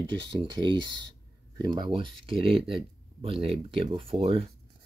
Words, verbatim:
just in case if anybody wants to get it that wasn't able to get before.